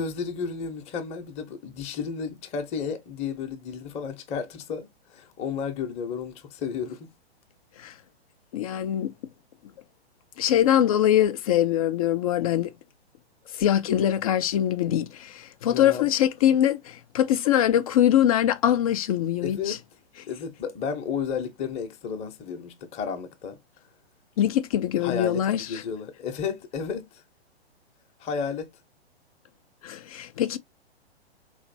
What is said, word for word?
Gözleri görünüyor mükemmel, bir de dişlerini de çıkartsa diye böyle dilini falan çıkartırsa onlar görünüyor. Ben onu çok seviyorum. Yani şeyden dolayı sevmiyorum diyorum bu arada, hani siyah kedilere karşıyım gibi değil. Fotoğrafını ya. Çektiğimde patisi nerede, kuyruğu nerede anlaşılmıyor evet, hiç. Evet, ben o özelliklerini ekstradan seviyorum işte karanlıkta. Likit gibi görünüyorlar. Evet, evet. Hayalet. Peki